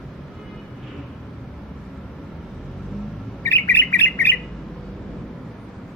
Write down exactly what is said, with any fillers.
(no speech)